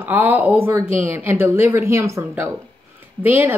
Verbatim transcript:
all over again and delivered him from dope. Then